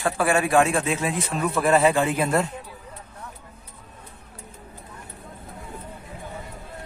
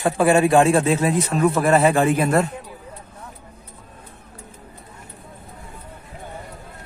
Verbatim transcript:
छत वगैरह भी गाड़ी का देख लें जी, सनरूफ वगैरह है गाड़ी के अंदर।